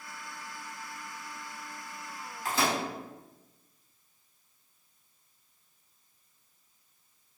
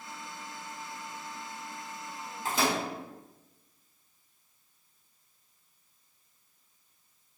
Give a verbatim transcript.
(no speech)